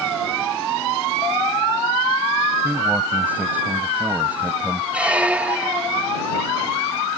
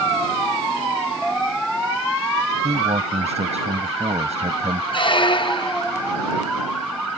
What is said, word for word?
Two walking sticks from the forest had come